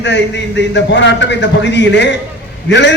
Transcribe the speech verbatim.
இந்த இந்த இந்த போராட்டம் இந்த பகுதியிலே நிலை